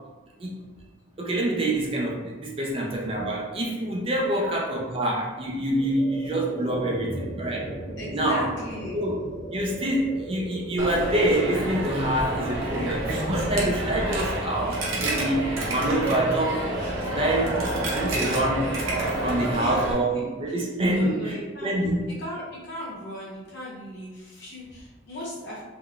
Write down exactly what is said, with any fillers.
it, okay, let me tell you this kind of this person I'm talking about. If you dare walk out of her, you you you, you just blow up everything. All right. Now you you still you, you you are there listening to her is a problem. What should I do? Should I just uh, maybe maneuver talk? Should I want to run from the house or really spend No, no, you can't. spend? You can't. You can't run. You can't leave. She most.